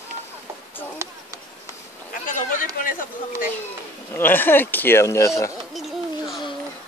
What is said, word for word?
아까 넘어질 뻔해서 무섭대. 귀여운 녀석.